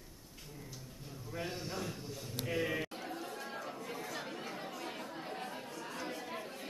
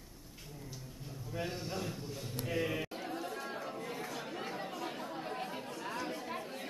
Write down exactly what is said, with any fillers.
Eh,